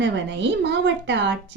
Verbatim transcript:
அரண்மனை மாவட்ட ஆட்சியர்